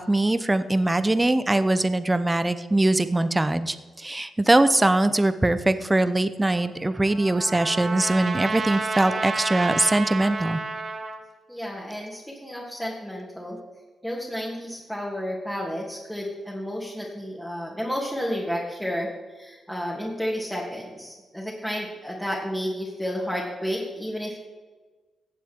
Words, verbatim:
me from imagining I was in a dramatic music montage. Those songs were perfect for late night radio sessions when everything felt extra sentimental. Yeah, and speaking of sentimental, those nineties power ballads could emotionally uh, emotionally wreck your um, in thirty seconds. The kind that made you feel heartbreak even if